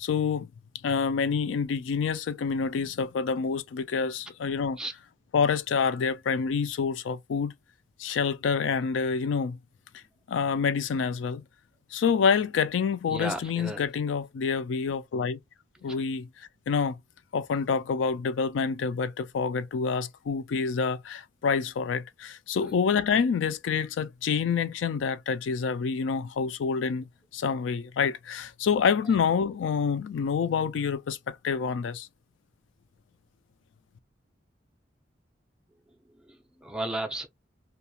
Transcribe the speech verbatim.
So uh, many indigenous communities suffer the most because uh, you know forests are their primary source of food, shelter, and uh, you know uh, medicine as well. So while cutting Yeah, forest means sure. cutting off their way of life, we you know often talk about development uh, but forget to ask who pays the price for it. So over the time, this creates a chain reaction that touches every you know household in some way, right? So I would know uh, know about your perspective on this. Well, abs-